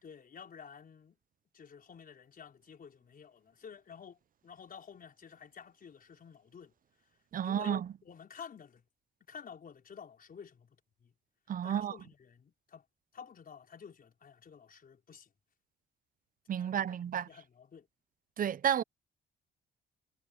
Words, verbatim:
对，要不然就是后面的人这样的机会就没有了。虽然然后然后到后面其实还加剧了师生矛盾，因为我们看到的看到过的知道老师为什么不同意，但是后面的人他他不知道，他就觉得哎呀这个老师不行。明白明白。也很矛盾。对，但我